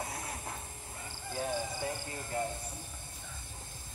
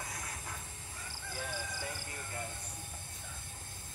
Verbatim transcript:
Yeah, thank you guys.